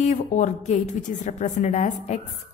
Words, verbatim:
or gate, which is represented as x